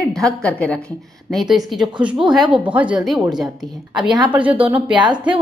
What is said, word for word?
ढक करके रखें, नहीं तो इसकी जो खुशबू है वो बहुत जल्दी उड़ जाती है। अब यहाँ पर जो दोनों प्याज थे